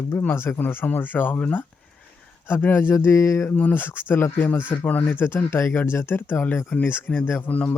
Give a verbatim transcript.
মাছে কোনো সমস্যা হবে না। আপনারা যদি মনোসেক্স তেলাপিয়া মাছের পোনা নিতে চান টাইগার জাতের, তাহলে এখন স্ক্রিনে দেওয়া ফোন নাম্বার